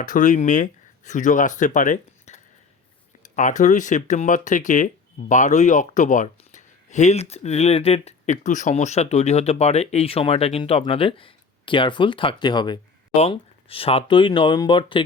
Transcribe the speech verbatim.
আঠেরোই মে সুযোগ আসতে পারে। আঠেরোই সেপ্টেম্বর থেকে বারোই অক্টোবর হেলথ রিলেটেড একটু সমস্যা তৈরি হতে পারে, এই সময়টা কিন্তু আপনাদের কেয়ারফুল থাকতে হবে। এবং সাতই নভেম্বর থেকে